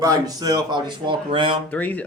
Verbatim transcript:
By yourself, I'll just walk around. Three.